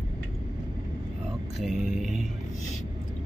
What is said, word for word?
Okay.